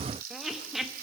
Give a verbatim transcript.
(no speech)